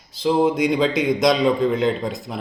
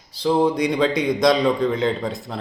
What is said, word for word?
so దీన్ని బట్టి యుద్ధాల్లోకి వెళ్ళే పరిస్థితి